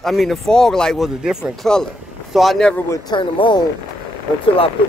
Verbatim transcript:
I mean, the fog light was a different color. So I never would turn them on until I put